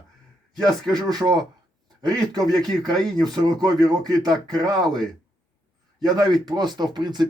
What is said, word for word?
Я скажу, що рідко в якій країні в сорокові роки так крали. Я навіть просто, в принципі,